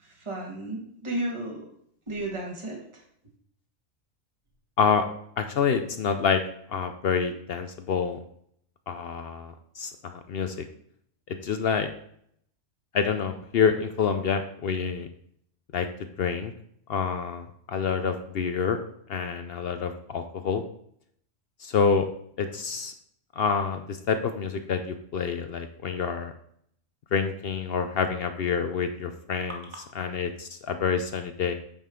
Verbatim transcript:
Fun. Do you do you dance it? Uh, Actually, it's not like uh, very danceable uh, s- uh, music. It's just like, I don't know. Here in Colombia, we like to drink uh, a lot of beer and a lot of alcohol. So it's uh, this type of music that you play like when you're drinking or having a beer with your friends, and it's a very sunny day.